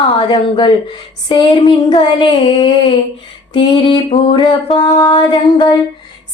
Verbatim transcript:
பாதங்கள் சேர்மின்களே திரிபுர பாதங்கள்